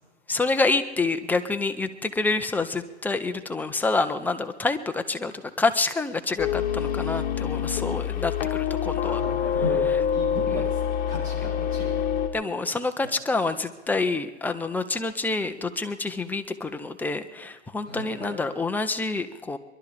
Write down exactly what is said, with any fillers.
それがいいって逆に言ってくれる人は絶対いると思います。ただあのなんだろう、タイプが違うとか価値観が違かったのかなって思います。そうなってくると今度は。でもその価値観は絶対あの後々どっちみち響いてくるので、本当になんだろう、同じこう